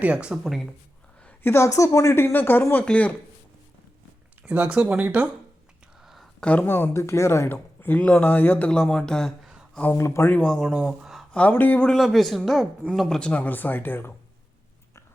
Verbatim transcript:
Accept பண்ணிக்கணும். இதை accept பண்ணிட்டிங்கன்னா கர்மா clear. இதை அக்செப்ட் பண்ணிக்கிட்டால் கர்மா வந்து கிளியர் ஆகிடும். இல்லை நான் ஏற்றுக்கலாம் மாட்டேன், அவங்கள பழி வாங்கணும், அப்படி இப்படிலாம் பேசியிருந்தால் இன்னும் பிரச்சனை பெருசாகிட்டே இருக்கும்.